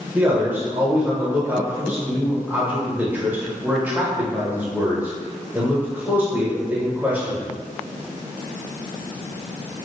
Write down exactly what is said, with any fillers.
The others, always on the lookout for some new object of interest, were attracted by these words and looked closely at the thing in question.